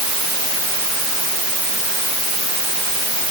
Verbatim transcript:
(no speech)